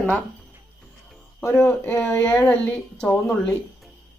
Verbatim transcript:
എണ്ണ, ഒരു ഏഴല്ലി ചുവന്നുള്ളി,